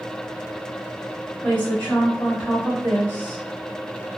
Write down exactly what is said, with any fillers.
Place the trunk on top of this.